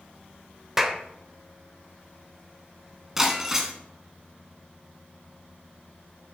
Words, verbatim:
(no speech)